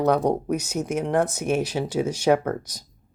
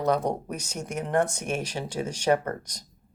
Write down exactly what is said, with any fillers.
level, we see the Annunciation to the shepherds.